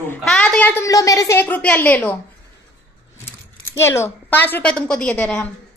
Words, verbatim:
हाँ तो यार तुम लो मेरे से एक रुपया ले लो, ये लो पांच रुपए तुमको दिए दे रहे हैं हम।